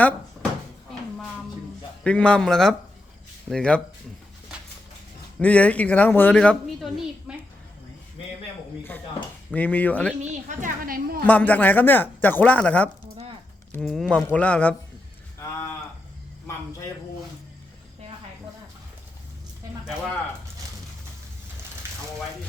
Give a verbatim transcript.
ครับปิ้งมัมปิ้งมัมแล้วครับนี่ครับนี่อยากให้กินกระทั่งเพลินนี่ครับมีตัวนี้ไหมมีแม่บอกมีข้าวเจ้ามีมีอยู่อันนี้มีข้าวเจ้าอันไหนหม้อมัมจากไหนครับเนี่ยจากโคราชเหรอครับโคราชอืมมัมโคราชครับอ่ามัมชัยภูมิแต่ว่าใครโคราชแต่ว่าเอาไว้ที่